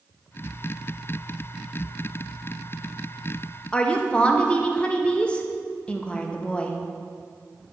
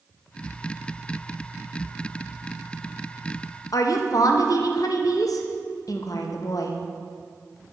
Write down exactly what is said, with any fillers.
"Are you fond of eating honey bees?" inquired the boy.